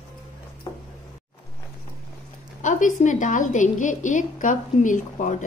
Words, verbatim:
अब इसमें डाल देंगे एक कप मिल्क पाउडर।